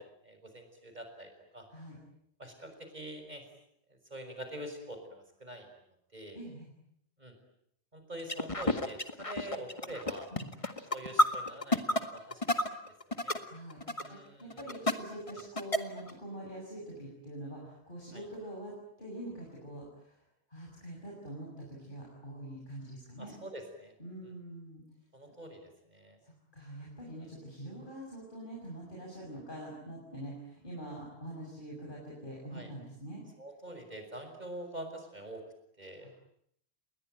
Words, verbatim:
え、午前中だったりとか、はい。ま、比較的ね、そういうネガティブ思考ってのが少ないので、ええええ。うん、ほんとにその通りで、疲れを取れば、そういう思考にならないっていうのは確かなんですよね。はい。やっぱりちょっとそういった思考に巻き込まれやすい時っていうのは、こう仕はい。事が終わって家に帰ってこう、ああ疲れたと思った時が多い感じですかあ、ね？そうですね。うーうん。ん。その通りですね。そっか、やっぱりね、ちょっうん。と疲労が相当ね、溜まってらっしゃるのかなってね、今お話伺ってて思っはい。たんですね。その通りで、残業が確かに多くって